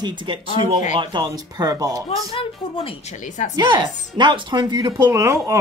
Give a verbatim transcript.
to get two okay. alt art dons per box. Well, I'm glad we pulled one each at least. That's yes. Nice. Now it's time for you to pull an alt art.